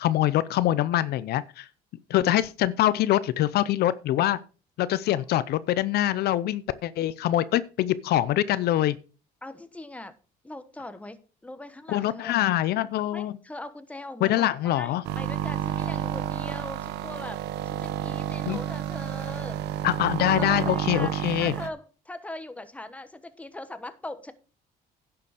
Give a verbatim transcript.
ขโมยรถขโมยน้ำมันอะไรอย่างเงี้ยเธอจะให้ฉันเฝ้าที่รถหรือเธอเฝ้าที่รถหรือว่าเราจะเสี่ยงจอดรถไปด้านหน้าแล้วเราวิ่งไปขโมยเอ้ยไปหยิบของมาด้วยกันเลยเอาที่จริงอ่ะเราจอดไว้รถไว้ข้างหกลัลัวงรถนะหายอ่ะเธอไม่เธอเอากุญแจออกไว้มาด้านหลังเหรอไปด้วยกันฉันไม่อยากอยู่คนเดียวฉันกลัวแบบฉันจะกรี๊ดในรถอะเธออ่ะอ่ะได้ได้โอเคโอเคถ้าเธอถ้าเธออยู่กับฉันอะฉันจะกรี๊ดเธอสามารถตบฉัน